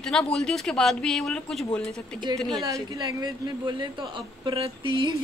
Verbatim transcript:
इतना बोल दी उसके बाद भी ये बोल कुछ बोल नहीं सकते, इतनी अच्छी लैंग्वेज में बोले तो अप्रतिम।